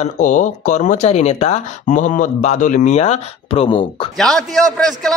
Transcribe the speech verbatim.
ও কর্মচারী নেতা মোহাম্মদ বাদল মিয়া প্রমুখ। জাতীয় প্রেস